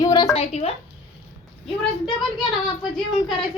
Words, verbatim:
युवराज काय टीवर युवराज डबल गेला, आपण जेवण करायचं.